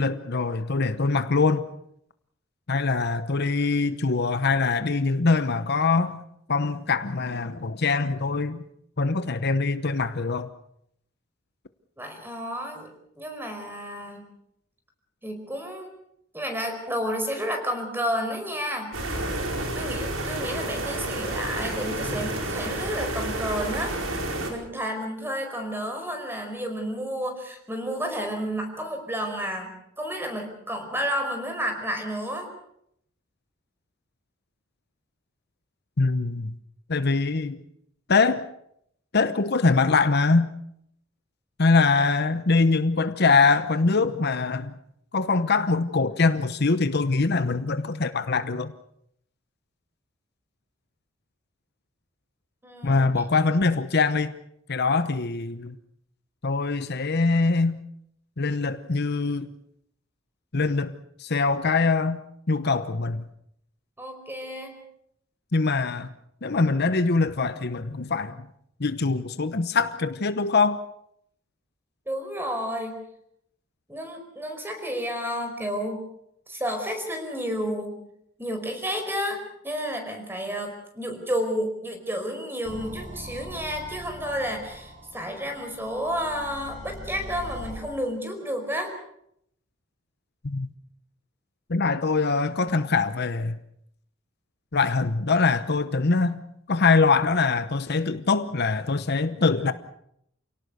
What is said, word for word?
lịch rồi tôi để tôi mặc luôn, hay là tôi đi chùa hay là đi những nơi mà có phong cảnh mà cổ trang thì tôi vẫn có thể đem đi tôi mặc được. Vậy đó, nhưng mà thì cũng nhưng mà là đồ này sẽ rất là cồng kềnh đó nha. Tôi nghĩ tôi nghĩ là bạn nên suy nghĩ lại, tại vì tôi sẽ thấy nó rất là cồng kềnh á. Mình thà mình thuê còn đỡ hơn là bây giờ mình mua, mình mua có thể là mình mặc có một lần à, không biết là mình còn bao lâu mình mới mặc lại nữa. Ừ. Tại vì Tết Tết cũng có thể mặc lại mà, hay là đi những quán trà quán nước mà có phong cách một cổ trang một xíu thì tôi nghĩ là mình vẫn có thể mặc lại được, mà Ừm, bỏ qua vấn đề phục trang đi. Cái đó thì tôi sẽ lên lịch như lên lịch theo cái ờ, nhu cầu của mình. ok. Nhưng mà nếu mà mình đã đi du lịch vậy thì mình cũng phải dự trù một số ngân sách cần thiết đúng không? Đúng rồi. Ngân ngân sách thì, ờ, kiểu, sợ phát sinh nhiều nhiều cái khác á, cho nên là bạn phải, ờ, dự trù dự trữ nhiều một chút xíu nha, chứ không thôi là xảy ra một số, ơ, bất trắc á mà mình không lường trước được á. Cái này tôi ờ, có tham khảo về loại hình, đó là tôi tính ờ, có hai loại, đó là tôi sẽ tự túc là tôi sẽ tự đặt